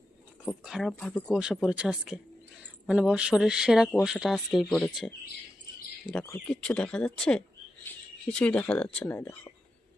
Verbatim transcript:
খুব খারাপভাবে কুয়াশা পড়েছে আজকে, মানে বৎসরের সেরা কুয়াশাটা আজকেই পড়েছে। দেখো কিচ্ছু দেখা যাচ্ছে, কিছুই দেখা যাচ্ছে না। দেখো